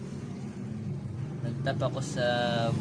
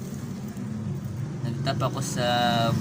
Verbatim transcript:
Nagtap ako sa